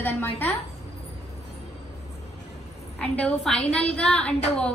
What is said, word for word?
అన్నమాట. And final గా అంటే